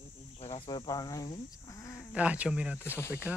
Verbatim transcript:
Un pedazo de pan ahí. Ah, yo mira, te sopeca.